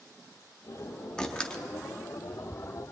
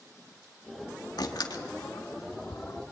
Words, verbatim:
(no speech)